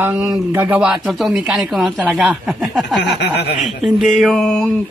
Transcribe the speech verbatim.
Ang gagawa, totoo mekaniko na talaga. Hindi yung